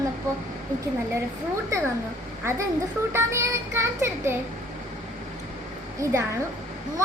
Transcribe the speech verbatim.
വന്നപ്പോൾ എനിക്ക് നല്ലൊരു ഫ്രൂട്ട് തന്നു. അതെന്ത് ഫ്രൂട്ടാന്ന് ഞാൻ കാണിച്ചിട്ടെ. ഇതാണ്